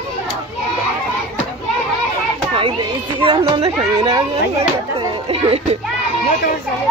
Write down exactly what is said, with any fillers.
Ay, Daisy, ¿dónde caminar?